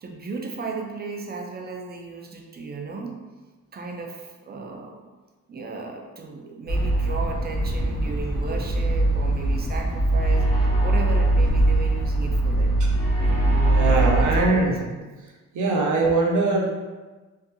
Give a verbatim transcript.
to beautify the place, as well as they used it to, you know, kind of, uh, yeah, to maybe draw attention during worship or maybe sacrifice, whatever it may be, they were using it for that. So, what's your Yeah, and yeah, I wonder